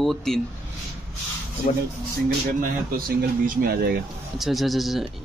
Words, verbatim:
दो तीन single single करना है तो सिंगल बीच में आ जाएगा। अच्छा अच्छा अच्छा अच्छा